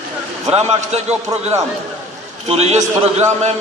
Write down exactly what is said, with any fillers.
W ramach tego programu, który jest programem